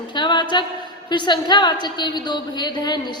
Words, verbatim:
संख्यावाचक। फिर संख्यावाचक के भी दो भेद हैं,